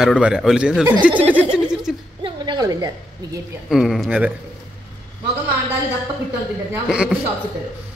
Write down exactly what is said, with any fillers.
ആരോട് പറയാം അതെ മുഖം വേണ്ടാലും